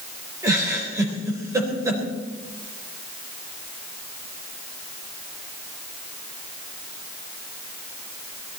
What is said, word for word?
(no speech)